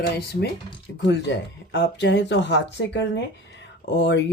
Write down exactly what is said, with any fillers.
इसमें घुल जाए। आप चाहे तो हाथ से कर लें और